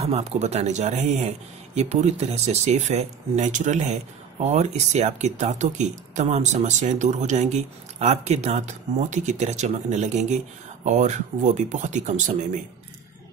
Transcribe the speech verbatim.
हम आपको बताने जा रहे हैं ये पूरी तरह से सेफ है, नेचुरल है और इससे आपके दांतों की तमाम समस्याएं दूर हो जाएंगी। आपके दांत मोती की तरह चमकने लगेंगे और वो भी बहुत ही कम समय में।